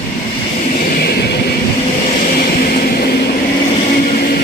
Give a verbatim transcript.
(no speech)